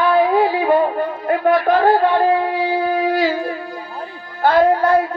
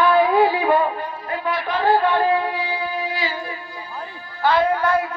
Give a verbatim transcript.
motor গাড়ি আর